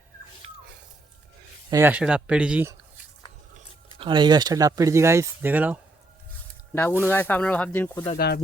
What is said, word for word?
এই গাছটা ডাব পেড়েছি, আর এই গাছটা ডাব পেড়েছি গাইস, দেখে নাও। ডাবগুলো গাছ আপনারা ভাবছেন কোথা